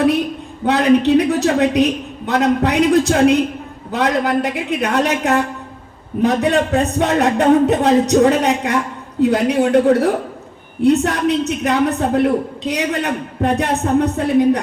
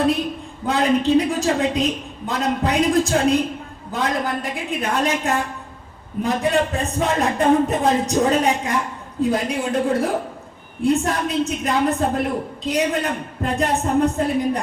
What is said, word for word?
వాళ్ళని కింద కూర్చోబెట్టి మనం పైన కూర్చొని వాళ్ళు మన దగ్గరికి రాలేక మధ్యలో ప్రెస్ వాళ్ళు అడ్డం ఉంటే వాళ్ళు చూడలేక ఇవన్నీ ఉండకూడదు. ఈసారి నుంచి గ్రామ సభలు కేవలం ప్రజా సమస్యల మీద